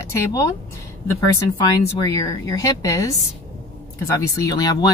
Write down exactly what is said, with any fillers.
table, the person finds where your, your hip is, because obviously you only have one